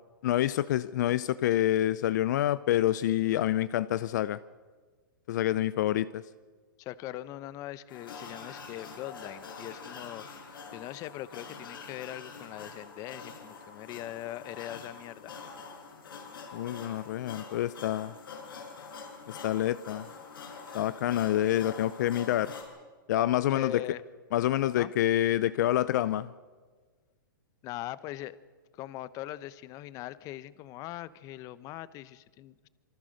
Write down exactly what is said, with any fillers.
No he visto que, no he visto que salió nueva, pero sí, a mí me encanta esa saga. Esa saga es de mis favoritas. Sacaron una nueva es que se llama es que Bloodline y es como, yo no sé, pero creo que tiene que ver algo con la descendencia, como que uno hereda, hereda esa mierda. Uy, gonorrea, entonces está, está aleta, está bacana, eh, la tengo que mirar. Ya más o menos de Eh, qué, más o menos de ¿ah? qué, de qué va la trama. Nada, pues eh, como todos los destinos final que dicen como, ah, que lo mate y si usted tiene